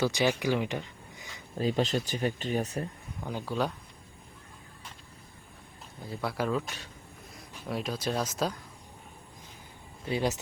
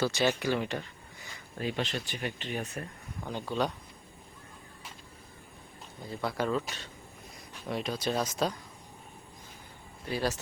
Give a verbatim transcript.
হচ্ছে এক কিলোমিটার। আর এই পাশে হচ্ছে ফ্যাক্টরি আছে অনেকগুলা, এই যে পাকা রুট, এটা হচ্ছে রাস্তা। এই রাস্তা